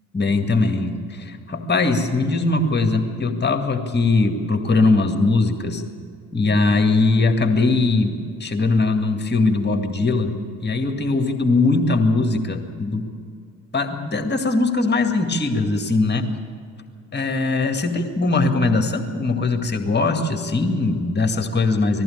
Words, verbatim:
Bem também. Rapaz, me diz uma coisa, eu tava aqui procurando umas músicas e aí acabei chegando na, num filme do Bob Dylan e aí eu tenho ouvido muita música do- ba- de- dessas músicas mais antigas, assim, né? É, você tem alguma recomendação? Alguma coisa que você goste, assim, dessas coisas mais